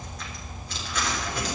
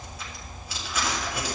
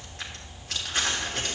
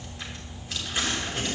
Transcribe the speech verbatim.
(no speech)